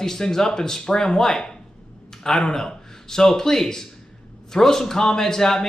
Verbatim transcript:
these things up and spray them white. I don't know. So please, throw some comments at me.